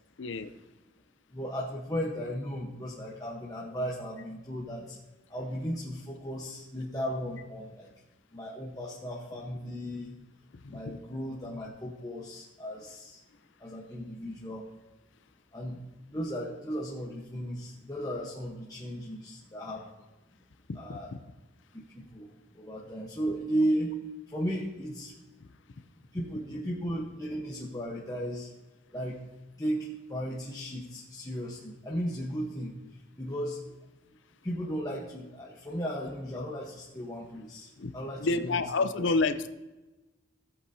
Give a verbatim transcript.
Yeah. But at the point I know, because like I've been advised and I've been told that I'll begin to focus later on on like my own personal family, my growth and my purpose as as an individual. And those are those are some of the things, those are some of the changes that happen uh, with people over time. So the for me it's people the people really need to prioritize, like take priority shifts seriously. I mean it's a good thing because people don't like to I- for me as an individual I don't like to stay one place. I don't like to They, I remain also don't stagnant. like to.